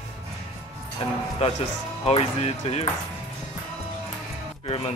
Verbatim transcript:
and that's just how easy to use. Experiment